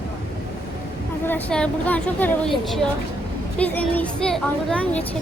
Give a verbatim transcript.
Arkadaşlar buradan çok araba geçiyor. Biz en iyisi buradan geçelim.